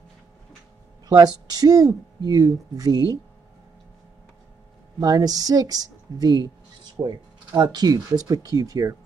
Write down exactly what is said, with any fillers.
plus two u v minus six v squared. Uh, cubed. Let's put cubed here.